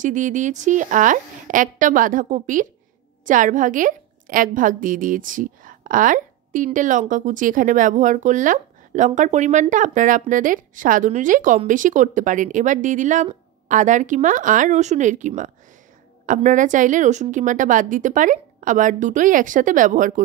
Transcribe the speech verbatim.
মিষ্টি দিয়ে দিয়েছি আর একটা বাঁধাকপির চার ভাগের এক ভাগ দিয়ে দিয়েছি আর তিনটে লঙ্কা কুচি এখানে ব্যবহার করলাম। লঙ্কার পরিমাণটা আপনারা আপনাদের স্বাদ অনুযায়ী কম বেশি করতে পারেন। এবার দিয়ে দিলাম আদার কিমা আর রসুনের কিমা। আপনারা চাইলে রসুন কিমাটা বাদ দিতে পারেন, আবার দুটোই একসাথে ব্যবহার করতে